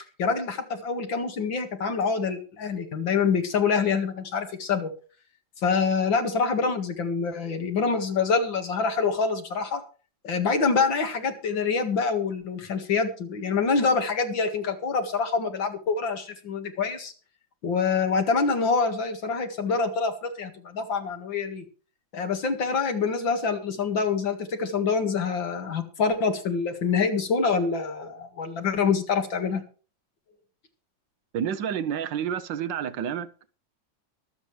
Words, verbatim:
يا راجل ده حتى في اول كام موسم ليها كانت عامله عقده للاهلي، كان دايما بيكسبوا الاهلي، الاهلي ما كانش عارف يكسبه. فلا بصراحه بيراميدز كان يعني بيراميدز ما زال ظاهره حلوه خالص بصراحه، بعيدا بقى عن اي حاجات اداريات بقى والخلفيات، يعني مالناش دعوه بالحاجات دي، لكن ككوره بصراحه هم بيلعبوا كوره، انا شايف انه نادي كويس، واتمنى ان هو بصراحه يكسب دوري ابطال افريقيا، هتبقى دفعه معنويه ليه. بس انت ايه رايك بالنسبه لصن داونز؟ هل تفتكر صن داونز هتفرط في في النهائي بسهوله ولا ولا بيراميدز تعرف تعملها؟ بالنسبه للنهائي خليني بس ازيد على كلامك،